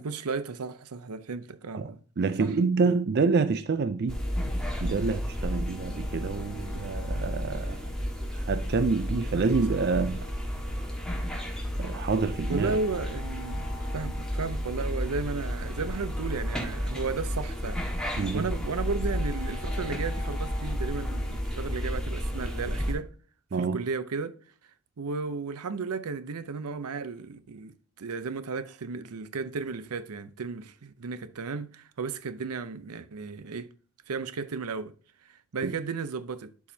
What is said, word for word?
بوش لايتها، صح صح، انا فهمتك، اه اه لكن صح. انت ده اللي هتشتغل بيه، ده اللي هتشتغل بيه بعد كده وهتكمل بيه، فلازم يبقى حاضر في والله دماغك. هو يعني فاهمك فاهمك والله، هو زي ما انا زي ما حضرتك بتقول يعني، انا هو ده الصح فعلا. وانا بالظبط. وانا برضه يعني الفتره اللي جايه دي خلاص، دي تقريبا الفتره اللي جايه بقى تبقى السنه اللي هي الاخيره في اه. الكليه وكده. و- والحمد لله كانت الدنيا تمام قوي معايا، ال- ال- زي ما قلت لحضرتك الترم ال- كان الترم اللي فات يعني، الترم الدنيا كانت تمام. هو بس كانت الدنيا يعني ايه، فيها مشكله الترم الاول. بعد كده الدنيا اتظبطت.